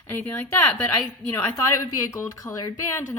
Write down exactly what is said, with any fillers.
anything like that. But I, you know, I thought it would be a gold colored band, and